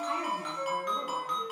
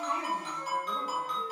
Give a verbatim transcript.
(no speech)